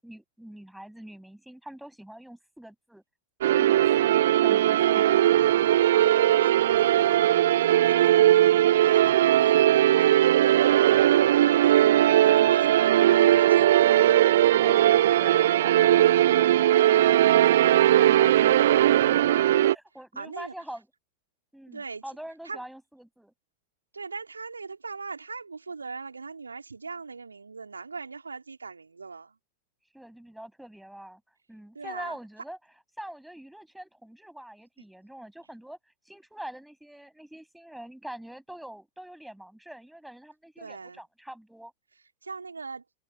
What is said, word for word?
女女孩子、女明星，她们都喜欢用四个字去说一个明星。我啊，就发那现好，嗯，对好多人都喜他，欢用四个字。对，但是他那个他爸妈也太不负责任了，给他女儿起这样的一个名字，难怪人家后来自己改名字了。是的，就比较特别吧。嗯，对现在啊，我觉得，像我觉得娱乐圈同质化也挺严重的，就很多新出来的那些那些新人，你感觉都有都有脸盲症，因为感觉他们那些脸都对。长得差不多。像那个